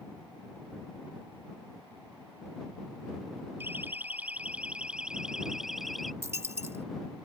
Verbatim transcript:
(no speech)